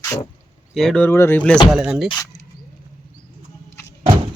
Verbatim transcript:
ఏ door కూడా replace కాలేదండి.